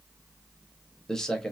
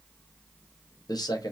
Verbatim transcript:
The second